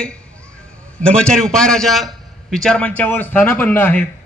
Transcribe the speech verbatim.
ब्रह्मचारी उपायराजा विचार मंचावर स्थानापन्न आहेत.